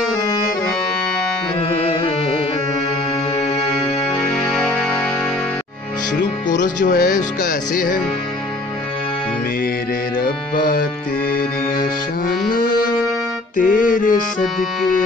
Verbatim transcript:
शुरू कोरस जो है उसका ऐसे है, मेरे रब्बा तेरी शान तेरे सदके